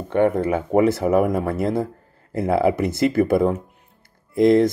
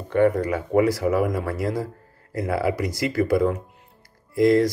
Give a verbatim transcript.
de la cual les hablaba en la mañana, en la, al principio, perdón, es